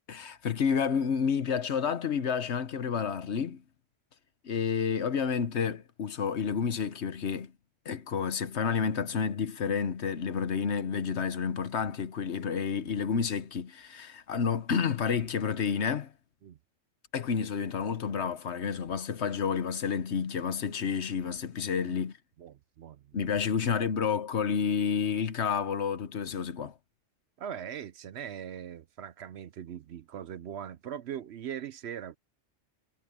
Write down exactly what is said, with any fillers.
perché mi, pi- mi piacciono tanto e mi piace anche prepararli. E ovviamente uso i legumi secchi perché, ecco, se fai un'alimentazione differente, le proteine vegetali sono importanti e, quelli- e i legumi secchi hanno parecchie proteine. Mm. E quindi sono diventato molto bravo a fare, che ne so, pasta e fagioli, pasta e lenticchie, pasta e ceci, pasta e piselli. Buono, buono. Mi piace cucinare i broccoli, il cavolo, tutte queste cose qua. Vabbè, ce n'è francamente di, di cose buone. Proprio ieri sera.